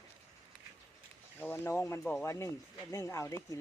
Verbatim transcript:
เพราะว่าน้องมันบอกว่าหนึ่งหนึ่งเอาได้กิน